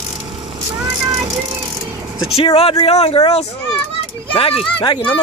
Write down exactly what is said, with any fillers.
Come on, Audrey! It's a cheer Audrey on, girls! Go. Maggie, Maggie, no, no.